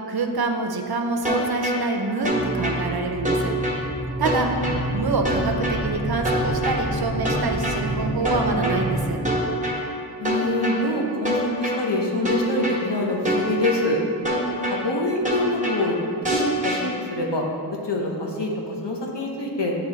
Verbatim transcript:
空間も時間も存在しない無と考えられるんです。ただ、無を科学的に観測したり証明したりする方法はまだないんです。えー、どう観測したり証明したりできないの不思議です。望遠鏡でもすれば宇宙の端とかその先について